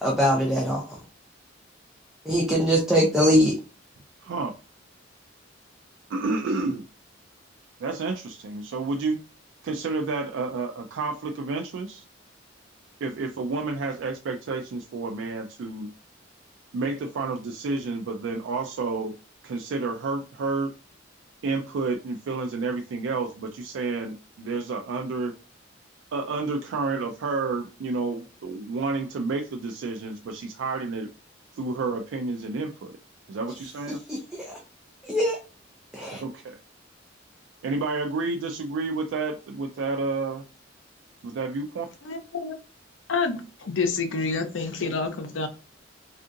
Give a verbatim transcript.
about it at all. He can just take the lead. Huh. That's interesting. So would you consider that a, a, a conflict of interest? If, if a woman has expectations for a man to make the final decision, but then also consider her her input and feelings and everything else, but you're saying there's a under a undercurrent of her, you know, wanting to make the decisions, but she's hiding it through her opinions and input. Is that what you're saying? Yeah. Yeah. Okay. Anybody agree, disagree with that with that uh with that viewpoint? I disagree. I think it all comes down